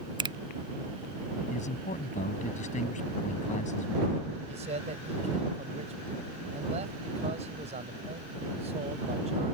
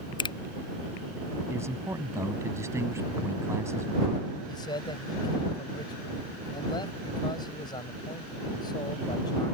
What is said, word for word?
It is important, though, to distinguish between classes of work. He said that he came from Richmond and left because he was on the point of being sold by John